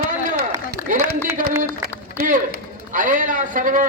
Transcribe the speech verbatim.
विनंती करू की आलेला सर्व